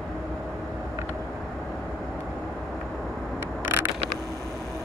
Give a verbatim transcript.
(no speech)